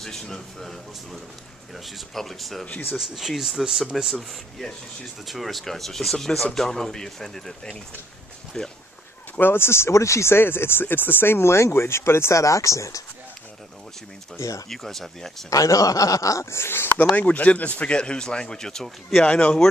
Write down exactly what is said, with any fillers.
Position of uh, what's the word? You know, she's a public servant. She's a, she's the submissive. Yeah, she's, she's the tourist guide, so she, the submissive she, can't, she can't be offended at anything. Yeah. Well, it's just, what did she say? It's it's it's the same language, but it's that accent. Yeah. I don't know what she means by that. Yeah. You guys have the accent. I know. The language Let, did. Let's forget whose language you're talking about. Yeah, I know. We're